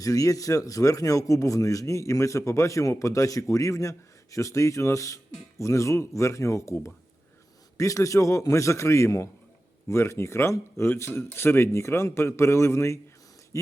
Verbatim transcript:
зільється з верхнього кубу в нижній, і ми це побачимо по датчику рівня, що стоїть у нас внизу верхнього куба. Після цього ми закриємо верхній кран, середній кран переливний,